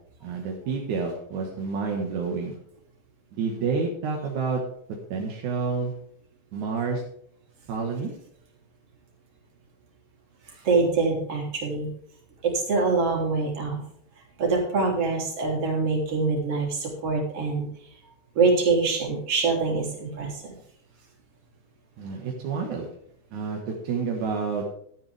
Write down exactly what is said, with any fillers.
Uh, the detail was mind blowing. Did they talk about potential Mars colonies? They did actually. It's still a long way off, but the progress uh, they're making with life support and radiation shielding is impressive. Uh, it's wild uh, to think about